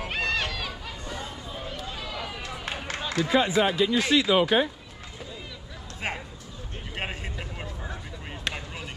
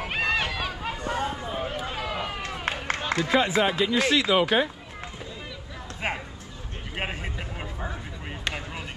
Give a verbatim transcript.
Good cut, Zach. Get in your seat, though, okay? Zach, you got to hit the board first before you start rolling.